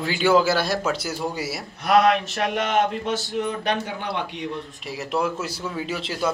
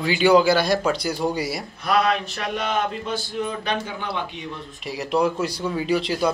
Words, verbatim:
Video वगैरह है, purchase हो गई है? हाँ हाँ इंशाल्लाह, अभी बस डन करना बाकी है बस। ठीक है, तो अगर किसी को वीडियो चाहिए तो